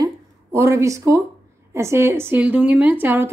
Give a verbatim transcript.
और अब इसको ऐसे सील दूंगी मैं चारों तरफ।